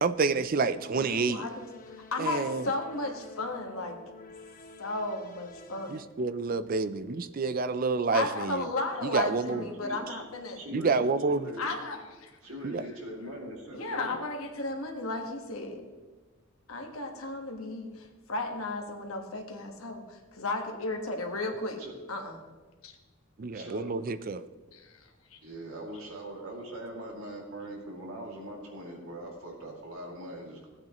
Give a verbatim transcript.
I'm thinking that she like twenty-eight. I, I had so much fun, like so much fun. You still a little baby. You still got a little life in you. You got one more. Me, but I'm not finished. You got one more. I, you got, yeah, I want to get to that money, like you said. I ain't got time to be fraternizing with no fake ass hoe, cause I get irritated real quick. Uh uh. You got one more hiccup. Yeah, I wish I would. I wish I had my mind brain, because when I was in my twenties, bro, I fucked up a lot of money just